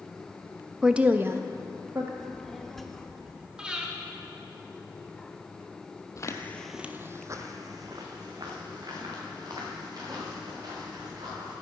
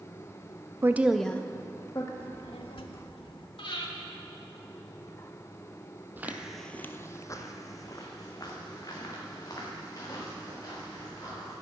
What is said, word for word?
Cordelia.